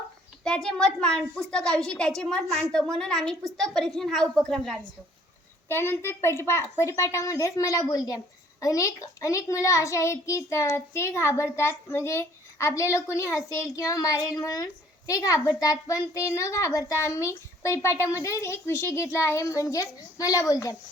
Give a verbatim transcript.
त्याचे मत मांड पुस्तकाविषयी त्याचे मत मांडतो, म्हणून आम्ही पुस्तक परीक्षण हा उपक्रम राबवतो. त्यानंतर परिपा परिपाठामध्येच मला बोल द्या. अनेक अनेक मुलं असे आहेत की ते घाबरतात, म्हणजे आपल्याला कोणी हसेल किंवा मारेल म्हणून ते घाबरतात. पण ते न घाबरता आम्ही परिपाठामध्ये एक विषय घेतला आहे, म्हणजेच मला बोल द्या.